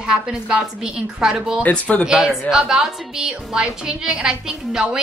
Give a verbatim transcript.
happen is about to be incredible. It's for the better, It's yeah. about to be life-changing, and I think knowing